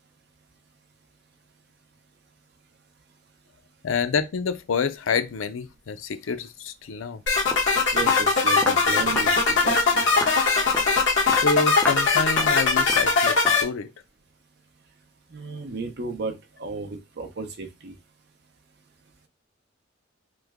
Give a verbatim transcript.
And that means the forest hide many uh, secrets still now. Yes, yes, yes, it's beyond the secrets. So sometime I wish I could explore it. Mm, me too, but oh, with proper safety.